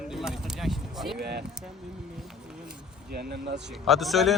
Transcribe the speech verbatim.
Hadi söyleyin.